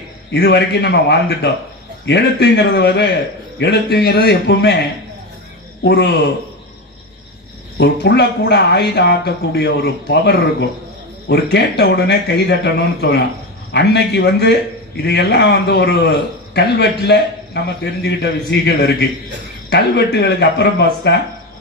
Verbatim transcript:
இது வரைக்கும் நம்ம வாழ்ந்துட்டோம். எழுத்துங்கிறது வந்து எழுத்துங்கிறது எப்பவுமே ஒரு ஒரு புள்ள கூட ஆயுதம் ஆக்கக்கூடிய ஒரு பவர் இருக்கும். ஒரு கேட்ட உடனே கை தட்டணும்னு தோணும். அன்னைக்கு வந்து இதையெல்லாம் வந்து ஒரு கல்வெட்டில் நம்ம தெரிஞ்சுக்கிட்ட விஷயங்கள் இருக்கு. கல்வெட்டுகளுக்கு அப்புறம் பார்த்தா